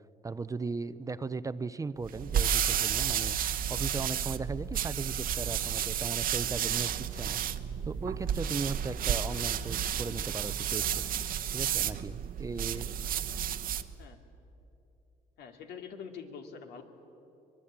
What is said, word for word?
তারপর যদি দেখো যে এটা বেশি ইম্পর্টেন্ট যে অফিসের জন্য, মানে অফিসে অনেক সময় দেখা যায় কি সার্টিফিকেট তারা তোমাকে তেমন একটা এই কাজে নিয়োগ দিচ্ছে না, তো ওই ক্ষেত্রে তুমি হচ্ছে একটা অনলাইন কোর্স করে নিতে পারো একটু পেড কোর্স, ঠিক আছে নাকি? এই হ্যাঁ হ্যাঁ সেটা এটা তুমি ঠিক বলছো, এটা ভালো